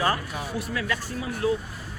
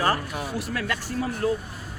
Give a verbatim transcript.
उसमें मैक्सिमम लोग